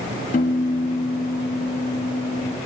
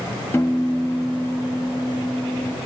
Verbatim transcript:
(no speech)